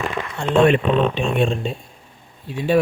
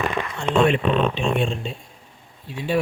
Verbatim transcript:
നല്ല വലിപ്പമുള്ള കുട്ടികൾ കയറുന്നുണ്ട്. ഇതിൻ്റെ